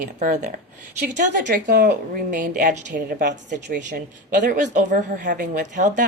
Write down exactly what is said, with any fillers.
it further. She could tell that Draco remained agitated about the situation, whether it was over her having withheld that